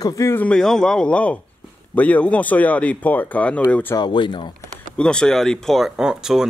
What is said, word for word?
confusing me. I'm, I was lost. But yeah, we're gonna show y'all these parts, cause I know they what y'all waiting on. We're gonna show y'all these parts. Aunt towing